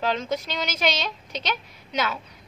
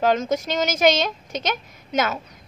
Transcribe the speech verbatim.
Problem कुछ नहीं होनी चाहिए, ठीक है। नाउ